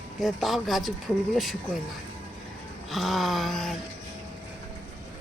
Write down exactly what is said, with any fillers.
কিন্তু তাও গাছ ফুলগুলো শুকোয় না। আর